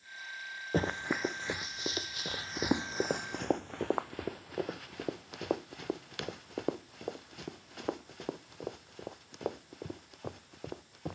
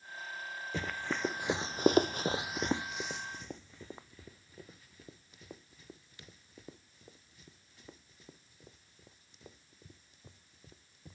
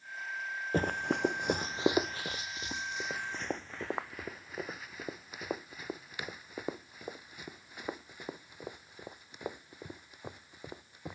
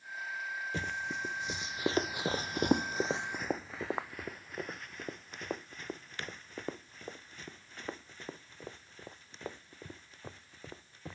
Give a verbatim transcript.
(no speech)